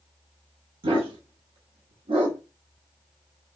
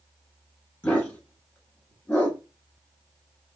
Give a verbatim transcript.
(no speech)